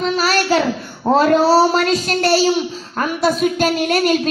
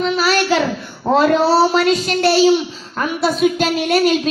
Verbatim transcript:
നായകർ ഓരോ മനുഷ്യന്റെയും അന്തസ്സുറ്റ നിലനിൽപ്പിന്